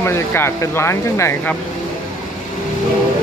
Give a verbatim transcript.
บรรยากาศเป็นร้านข้างในครับ